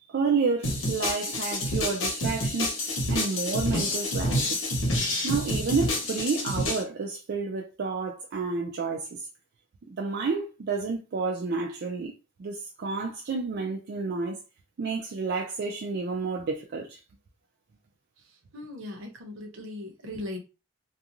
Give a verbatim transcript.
Earlier, life had fewer distractions and more mental clarity. Now, even a free hour is filled with thoughts and choices. The mind doesn't pause naturally. This constant mental noise makes relaxation even more difficult. Hmm, yeah, I completely relate